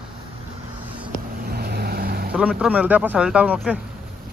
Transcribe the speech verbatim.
ਚਲੋ ਮਿੱਤਰੋ ਮਿਲਦੇ ਆਪਾਂ ਸੈਲ ਟਾਊਨ। ਓਕੇ।